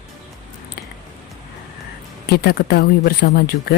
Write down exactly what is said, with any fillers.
Kita ketahui bersama juga